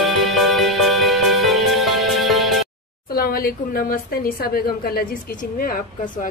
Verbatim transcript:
अस्सलाम वालेकुम, नमस्ते। निशा बेगम का लजीज किचन में आपका स्वागत।